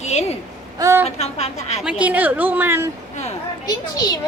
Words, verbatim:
กินเออมันทำความสะอาดมันกินอึลูกมันกินฉี่